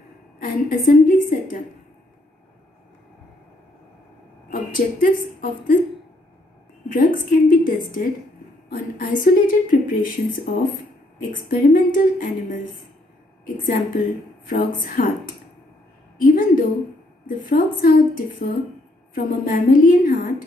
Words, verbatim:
An assembly setup. Objectives of the drugs can be tested on isolated preparations of experimental animals. Example, frog's heart. Even though the frog's heart differ from a mammalian heart,